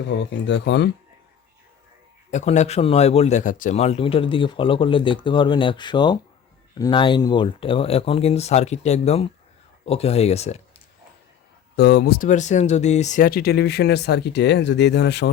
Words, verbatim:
দেখো কিন্তু এখন এখন একশো নয় ভোল্ট দেখাচ্ছে। মাল্টিমিটারের দিকে ফলো করলে দেখতে পারবেন একশো নাইন ভোল্ট। এখন কিন্তু সার্কিটটা একদম ওকে হয়ে গেছে। তো বুঝতে পারছেন, যদি সিআরটি টেলিভিশনের সার্কিটে যদি এই ধরনের